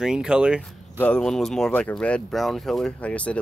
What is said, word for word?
green color. The other one was more of like a red brown color. Like I said, it